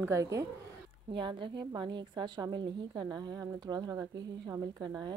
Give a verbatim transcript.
करके। याद रखें पानी एक साथ शामिल नहीं करना है, हमने थोड़ा थोड़ा करके ही शामिल करना है।